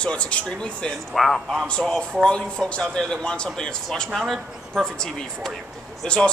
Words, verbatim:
So it's extremely thin. Wow. Um, so for all you folks out there that want something that's flush mounted, perfect T V for you. This also